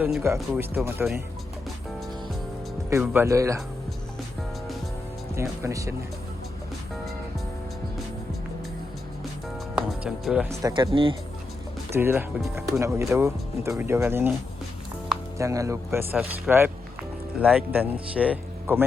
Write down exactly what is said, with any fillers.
Doon juga aku gusto motor ni. Tapi berbaloi lah. Tengok condition dia. Oh, macam tu lah. Setakat ni itu je lah aku nak bagi tahu untuk video kali ni. Jangan lupa subscribe, like dan share.